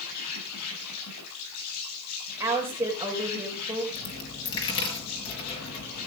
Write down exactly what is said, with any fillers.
Alice get over here, folks.